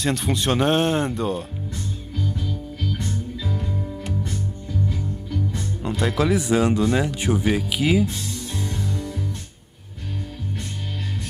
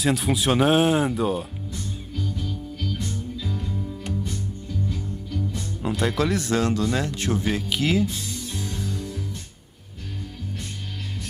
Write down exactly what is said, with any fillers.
cento funcionando. Não tá equalizando, né? Deixa eu ver aqui.